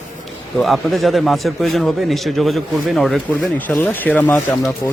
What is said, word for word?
তো আপনাদের যাদের মাছের প্রয়োজন হবে নিশ্চয়ই যোগাযোগ করবেন, অর্ডার করবেন, ইনশাল্লাহ সেরা মাছ আমরা